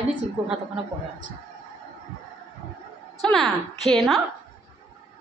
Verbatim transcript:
আমি চিঙ্কুর ভাত ওখানে পড়ে আছে শোনা খেয়ে নাও।